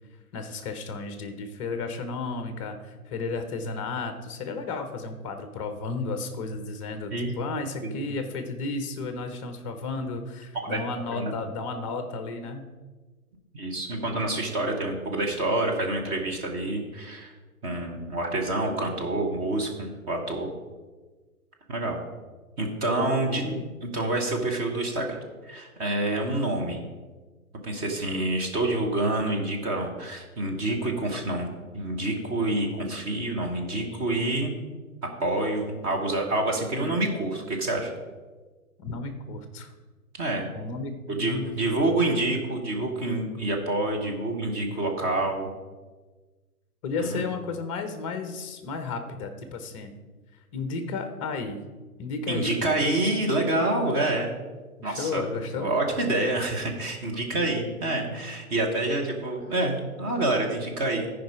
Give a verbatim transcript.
nessas questões de, de feira gastronômica, feira de artesanato. Seria legal fazer um quadro provando as coisas, dizendo, tipo, E, ah, isso aqui é feito disso, e nós estamos provando, dá uma nota, dá uma nota ali, né? isso. E contando a sua história, tem um pouco da história, faz uma entrevista ali, um, um artesão, um cantor, um músico, um ator. Legal. Então, de- então vai ser o perfil do Instagram. É um nome. Eu pensei assim, estou divulgando, indica, indico e confio, não, indico e confio, não, indico e apoio, algo, algo assim, eu queria um nome curto, o que que você acha? Nome curto. É, Um nome. eu di- divulgo, indico, divulgo e e apoio, divulgo, indico local. Podia ser uma coisa mais, mais, mais rápida, tipo assim, indica aí, indica aí. Indica aí, legal, é. Nossa, Gostou? Gostou? ótima ideia. Indica aí. É. E até já, tipo, é, ó, galera, indica aí.